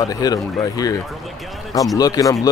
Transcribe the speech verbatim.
to hit him right here. I'm looking, I'm looking.